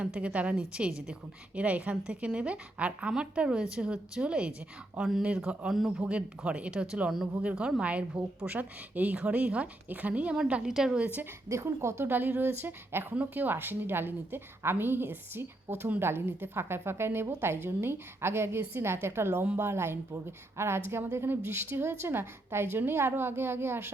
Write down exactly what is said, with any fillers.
এখান থেকে তারা নিচ্ছে। এই যে দেখুন এরা এখান থেকে নেবে, আর আমারটা রয়েছে হচ্ছে হলো এই যে অন্নের অন্নভোগের ঘরে, এটা হচ্ছে অন্নভোগের ঘর, মায়ের ভোগ প্রসাদ এই ঘরেই হয়, এখানেই আমার ডালিটা রয়েছে। দেখুন কত ডালি রয়েছে, এখনও কেউ আসেনি ডালি নিতে, আমিই এসছি প্রথম ডালি নিতে, ফাঁকায় ফাঁকায় নেব তাই জন্যেই আগে আগে এসছি, না তো একটা লম্বা লাইন পড়বে। আর আজকে আমাদের এখানে বৃষ্টি হয়েছে না, তাই জন্যেই আরও আগে আগে আসা।